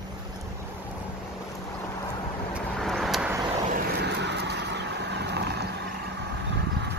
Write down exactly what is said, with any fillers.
(no speech)